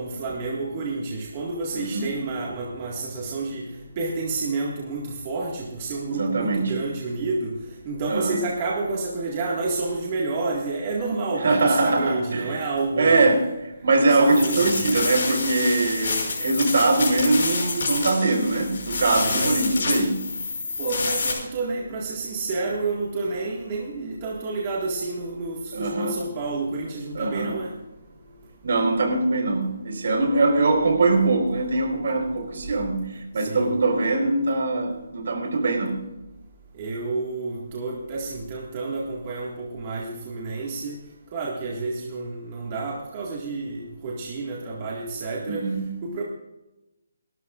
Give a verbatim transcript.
Flamengo ou Corinthians. Quando vocês têm uma, uma, uma sensação de pertencimento muito forte, por ser um grupo Exatamente. muito grande, unido, então é. vocês acabam com essa coisa de, ah, nós somos os melhores. É normal, porque a torcida grande, não é algo... É, mas é algo de torcida, né? Porque resultado mesmo não tá tendo, né? No caso do Corinthians aí. Pô, mas eu não tô nem, pra ser sincero, eu não tô nem, nem tão, tão ligado assim no, no futebol de São Paulo. O Corinthians não tá uhum. bem, não é? Não, não tá muito bem não. Esse ano eu, eu acompanho um pouco, né? Tenho acompanhado um pouco esse ano. Mas Sim. pelo que eu tô vendo, não tá, não tá muito bem não. Eu tô, assim, tentando acompanhar um pouco mais do Fluminense. Claro que às vezes não, não dá, por causa de rotina, trabalho, etcétera. Uhum. O pro...